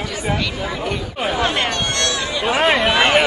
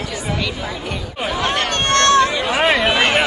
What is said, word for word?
Just ate my head.